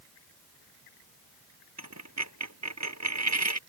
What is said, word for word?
(no speech)